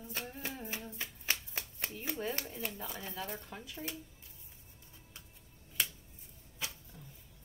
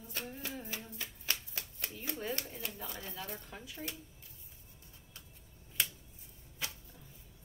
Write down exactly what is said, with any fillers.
Do you live in, a, in another country?